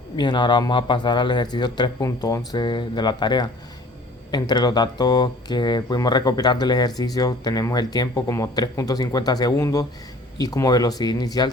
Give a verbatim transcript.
Bien, ahora vamos a pasar al ejercicio tres punto once de la tarea. Entre los datos que pudimos recopilar del ejercicio tenemos el tiempo como tres punto cincuenta segundos y como velocidad inicial